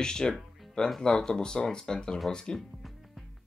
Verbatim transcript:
Widzieliście pętlę autobusową Cmentarz Wolski?